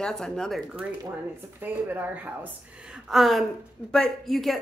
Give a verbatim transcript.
That's another great one. It's a fave at our house. Um, but you get